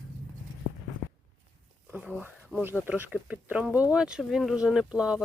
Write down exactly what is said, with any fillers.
О, можна трошки підтрамбувати, щоб він дуже не плавав.